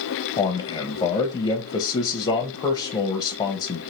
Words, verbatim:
On M B A R, the emphasis is on personal responsibility.